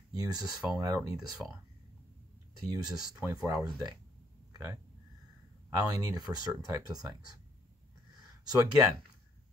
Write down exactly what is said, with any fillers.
use this phone. I don't need this phone to use this twenty-four hours a day. Okay? I only need it for certain types of things. So again,